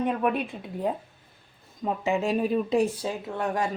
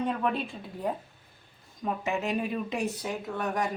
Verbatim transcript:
മഞ്ഞൾപ്പൊടി ഇട്ടിട്ടില്ല. മുട്ടയുടെ ഒരു ടേസ്റ്റ് ആയിട്ടുള്ള കാരണം